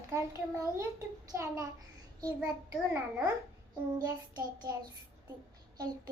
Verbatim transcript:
Welcome to my YouTube channel. ಇವತ್ತು ನಾನು India state health